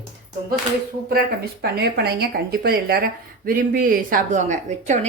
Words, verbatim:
ரொம்ப சுவை சூப்பராக இருக்க மிஸ் பண்ணவே பண்ணாதீங்க. கண்டிப்பாக எல்லோரும் விரும்பி சாப்பிடுவாங்க. வச்ச உடனே